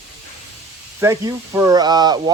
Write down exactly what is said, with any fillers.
Thank you for uh, watching.